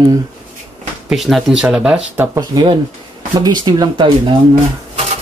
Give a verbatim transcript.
fish natin sa labas. Tapos ngayon, mag-steam lang tayo ng uh,